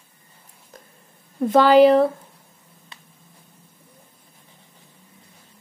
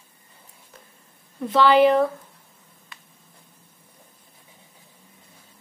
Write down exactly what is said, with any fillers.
Wire